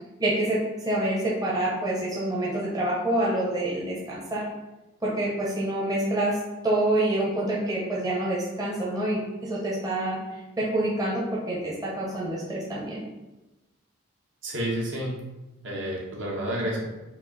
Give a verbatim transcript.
Y hay que se saber separar, pues, esos momentos de trabajo a lo del descansar, porque, pues, si no mezclas todo y llega un punto en que, pues, ya no descansas, ¿no? Y eso te está perjudicando porque te está causando estrés también. Sí, sí, sí. Eh, pues, la verdad agradezco